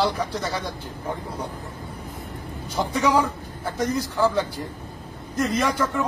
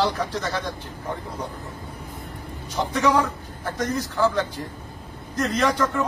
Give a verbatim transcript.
মাল খাচ্ছে দেখা যাচ্ছে, কারোর কোনো দরকার। সব থেকে আমার একটা জিনিস খারাপ লাগছে যে রিয়া চক্রবর্তী